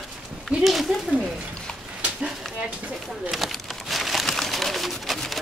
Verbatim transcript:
You didn't sit for me. We had to take some of the